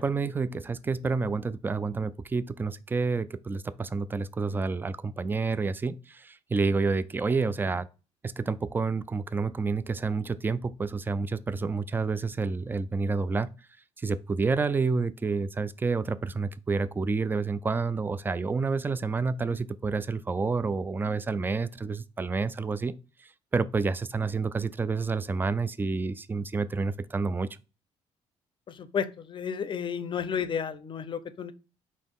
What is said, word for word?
cual me dijo de que: "¿Sabes qué? Espérame, aguántate aguántame poquito, que no sé qué, de que, pues, le está pasando tales cosas al al compañero y así". Y le digo yo de que: "Oye, o sea, es que tampoco n- como que no me conviene que sea mucho tiempo, pues, o sea, muchas perso muchas veces el el venir a doblar. Si se pudiera", le digo de que: "¿Sabes qué? Otra persona que pudiera cubrir de vez en cuando, o sea, yo una vez a la semana tal vez sí te podría hacer el favor, o una vez al mes, tres veces al mes", algo así. Pero, pues, ya se están haciendo casi tres veces a la semana y sí sí sí me termina afectando mucho. Por supuesto, es eh, y no es lo ideal, no es lo que tú necesitas.